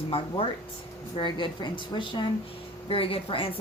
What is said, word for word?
Mugwort, very good for intuition, very good for